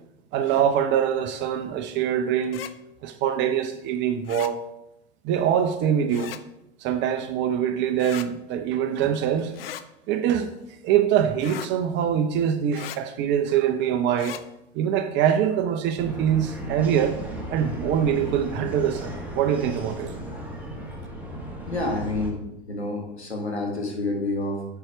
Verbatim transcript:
A laugh under the sun, a shared drink, a spontaneous evening walk. They all stay with you, sometimes more vividly than the events themselves. It is if the heat somehow itches these experiences into your mind, even a casual conversation feels heavier and more meaningful under the sun. What do you think about it? Yeah, I mean, you know, someone has this weird way of